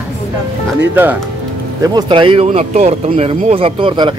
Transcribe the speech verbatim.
Anita, te hemos traído una torta, una hermosa torta.